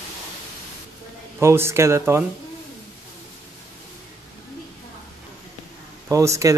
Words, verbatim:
Pose skeleton. Pose skeleton.